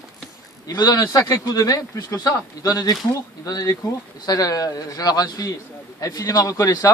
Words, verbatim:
Il me donne un sacré coup de main, plus que ça. Il donne des cours, il donne des cours. Et ça, je, je leur en suis infiniment reconnaissant.